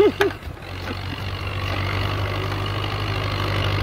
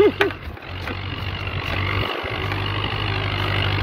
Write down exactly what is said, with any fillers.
(no speech)